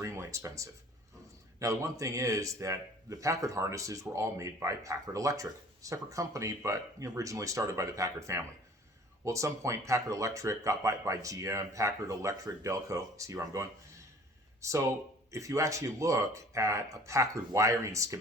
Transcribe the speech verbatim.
extremely expensive. Now, the one thing is that the Packard harnesses were all made by Packard Electric, separate company, but originally started by the Packard family. Well, at some point, Packard Electric got bought by G M, Packard Electric, Delco, see where I'm going? So if you actually look at a Packard wiring schematic,